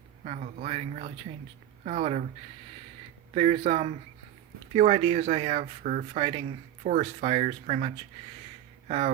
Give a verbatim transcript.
Well, the lighting really changed. Oh, whatever. There's um, a few ideas I have for fighting forest fires, pretty much. Uh,